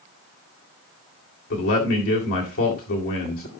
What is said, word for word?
But let me give my fault to the winds.